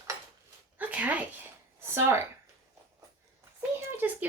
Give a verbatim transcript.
Okay, so see how I just give